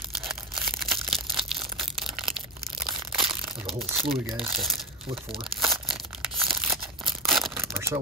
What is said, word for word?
There's a whole slew of guys to look for. Marcel